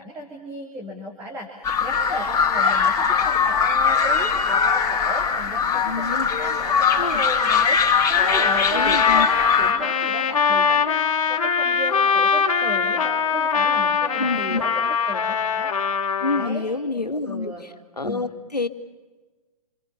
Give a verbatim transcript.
Biết ơn thiên nhiên thì mình không phải là gắn vào con người mình cái chức năng là to quý hoặc là to khổ, mình gắn vào mình cái cái người để cái cái cái chuyện đó thì nó đặc biệt trong cái không gian của cái bức tường đó bạn, chứ không phải là mình treo một điều ở trên bức tường đó. Ừm, mình Đấy. hiểu, mình hiểu rồi. Ừ. Ờ, thì